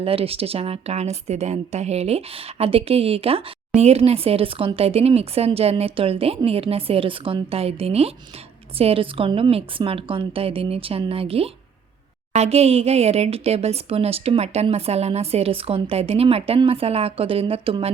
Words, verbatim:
Colour ಎಷ್ಟು ಚೆನ್ನಾಗಿ ಕಾಣಿಸ್ತಿದೆ ಅಂತ ಹೇಳಿ. ಅದಕ್ಕೆ ಈಗ ನೀರನ್ನ ಸೇರಿಸ್ಕೊತಾ ಇದ್ದೀನಿ. ಮಿಕ್ಸರ್ ಜಾರ್ನೇ ತೊಳೆದೆ ನೀರನ್ನ ಸೇರಿಸ್ಕೊತಾ ಇದ್ದೀನಿ. ಸೇರಿಸ್ಕೊಂಡು ಮಿಕ್ಸ್ ಮಾಡ್ಕೊತಾ ಇದ್ದೀನಿ ಚೆನ್ನಾಗಿ. ಹಾಗೆ ಈಗ ಎರಡು ಟೇಬಲ್ ಸ್ಪೂನಷ್ಟು ಮಟನ್ ಮಸಾಲಾನ ಸೇರಿಸ್ಕೊತಾ ಇದ್ದೀನಿ. ಮಟನ್ ಮಸಾಲ ಹಾಕೋದ್ರಿಂದ ತುಂಬಾ